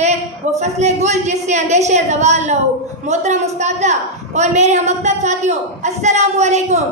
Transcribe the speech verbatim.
वो फसले गुल जिससे अंदेशे ज़वाल न हो। मोहतरम उस्ताद और मेरे हमअक्तब साथियों, अस्सलामु अलैकुम।